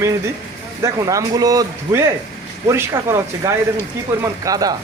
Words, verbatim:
মেহেদি দেখুন আমগুলো ধুয়ে পরিষ্কার করা হচ্ছে, গায়ে দেখুন কি পরিমাণ কাদা।